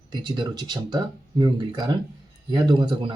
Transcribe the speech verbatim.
त्याची दररोजची क्षमता मिळून गेली, कारण या दोघांचा गुणाकार